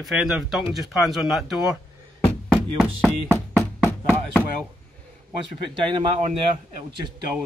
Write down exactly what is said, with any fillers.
The fender, if Duncan just pans on that door, you'll see that as well. Once we put Dynamat on there, it will just dull